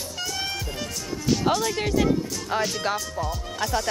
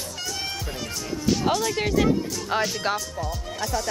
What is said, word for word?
Oh, like there's an... Oh, it's a golf ball. I thought that